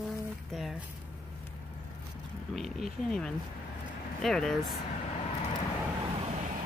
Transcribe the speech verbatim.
Right there. I mean, you can't even, there it is.